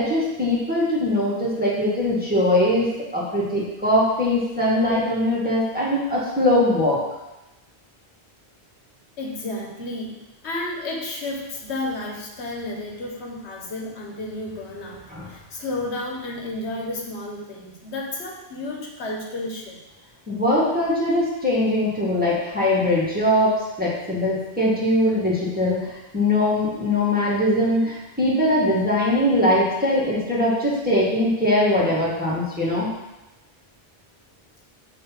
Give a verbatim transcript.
just people to notice like little joys, a pretty coffee, sunlight on your desk, and a slow walk. Exactly. And it shifts the lifestyle narrative from hustle until you burn out. Slow down and enjoy the small things. That's a huge cultural shift. Work culture is changing too, like hybrid jobs, flexible schedule, digital nom- nomadism. People are designing lifestyle instead of just taking care whatever comes, you know.